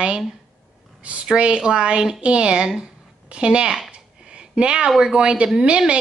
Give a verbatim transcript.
line, straight line in, connect. Now we're going to mimic